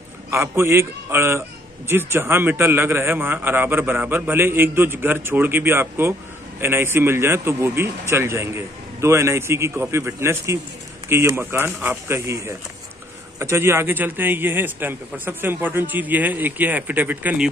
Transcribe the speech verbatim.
आपको एक जिस जहां मीटर लग रहा है वहां बराबर बराबर, भले एक दो घर छोड़ के भी आपको एनआईसी मिल जाए तो वो भी चल जाएंगे। दो एनआईसी की कॉपी विटनेस की कि ये मकान आपका ही है। अच्छा जी, आगे चलते हैं। ये है स्टैम्प पेपर। सबसे इम्पोर्टेंट चीज ये है, एक ये एफिडेविट का न्यू